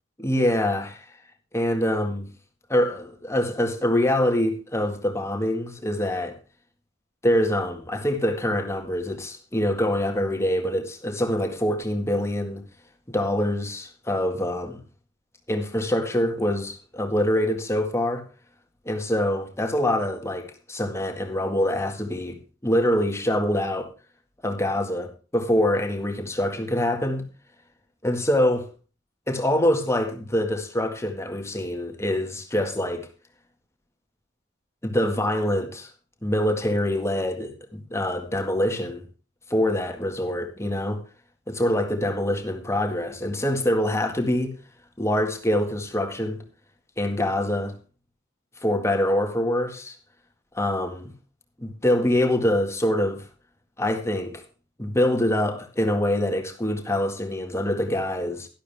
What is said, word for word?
Yeah, and, um, er as as a reality of the bombings is that there's, um I think the current numbers, it's, you know, going up every day, but it's it's something like fourteen billion dollars of, um, infrastructure was obliterated so far, and so that's a lot of, like, cement and rubble that has to be literally shoveled out of Gaza before any reconstruction could happen, and so it's almost like the destruction that we've seen is just like the violent military-led uh, demolition for that resort, you know? It's sort of like the demolition in progress. And since there will have to be large-scale construction in Gaza for better or for worse, um, they'll be able to sort of, I think, build it up in a way that excludes Palestinians under the guise